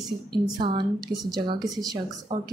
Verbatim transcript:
किसी इंसान, किसी जगह, किसी शख्स और